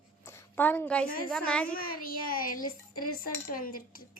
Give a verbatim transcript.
பாருங்க गाइस, இதான் மேஜிக். நிறைய ரிசல்ட் வந்துட்டு இருக்கு.